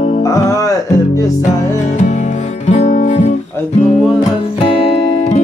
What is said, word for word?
I am, yes I am. I know what I feel.